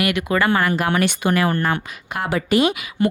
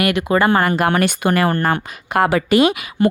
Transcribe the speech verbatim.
అనేది కూడా మనం గమనిస్తూనే ఉన్నాం. కాబట్టి